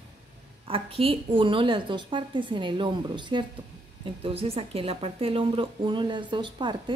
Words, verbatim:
aquí uno las dos partes en el hombro, ¿cierto? Entonces aquí en la parte del hombro uno las dos partes